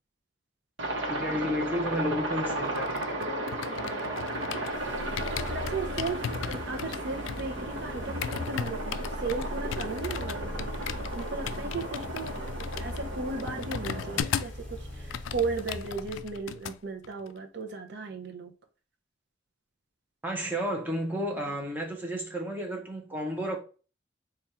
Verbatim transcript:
Perché ultimamente come lo consiglio. अगर सिर्फ bakery का आइटम सेल थोड़ा कम नहीं हुआ, मुझको लगता है कि कुछ तो ऐसे कूल बार भी होना चाहिए, जैसे कुछ कोल्ड बेवरेजेस मिल मिलता होगा तो ज़्यादा आएंगे लोग। हाँ श्योर, तुमको अ, मैं तो सजेस्ट करूंगा कि अगर तुम कॉम्बो